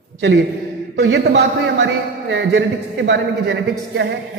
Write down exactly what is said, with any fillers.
चलिए, तो ये तो बात हुई हमारी जेनेटिक्स के बारे में कि जेनेटिक्स क्या है।